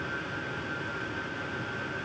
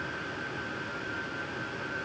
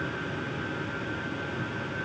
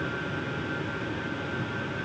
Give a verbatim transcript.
(no speech)